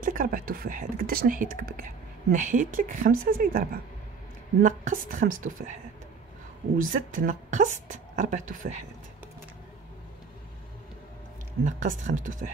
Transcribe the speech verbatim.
حيت لك ربع تفاحات. قداش نحيتك بكاع؟ نحيت لك خمسة زائد ربعة، نقصت خمس تفاحات وزدت نقصت ربع تفاحات، نقصت خمس تفاحات.